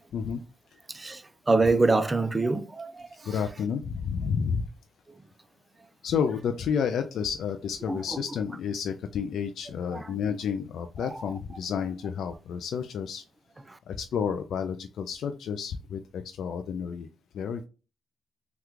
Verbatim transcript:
Mhm. A very good afternoon to you. Good afternoon. So, the three I Atlas uh, Discovery System is a cutting edge uh, imaging uh, platform designed to help researchers explore biological structures with extraordinary clarity.